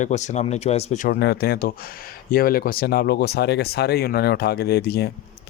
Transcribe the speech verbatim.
Question आपने choice पे छोड़ने होते हैं, तो ये वाले क्वेश्चन आप लोगों को सारे के सारे ही उन्होंने उठा के दे दिए हैं।